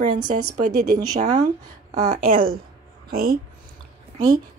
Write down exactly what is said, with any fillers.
princess, pwede din siyang uh, L. Okay? Okay?